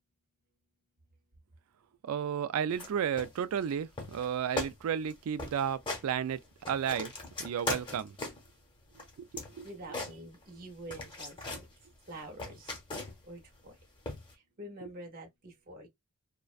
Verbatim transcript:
Uh, I literally, totally, uh, I literally keep the planet alive. You're welcome. Without me, you wouldn't have flowers or joy. Remember that before